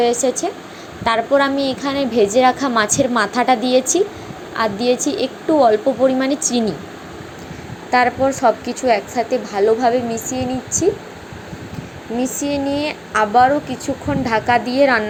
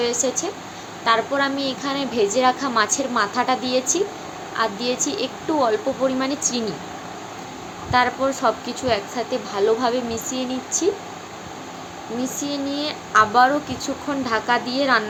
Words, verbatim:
এসেছে। তারপর আমি এখানে ভেজে রাখা মাছের মাথাটা দিয়েছি আর দিয়েছি একটু অল্প পরিমাণে চিনি। তারপর সব কিছু একসাথে ভালোভাবে মিশিয়ে নিচ্ছি। মিশিয়ে নিয়ে আবারও কিছুক্ষণ ঢাকা দিয়ে রান্না